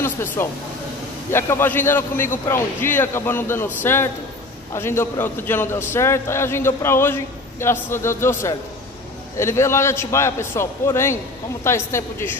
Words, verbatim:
pessoal, e acabou agendando comigo para um dia, acabou não dando certo, agendou para outro dia, não deu certo, aí agendou para hoje, graças a Deus deu certo. Ele veio lá de Atibaia, pessoal, porém, como tá esse tempo de chuva,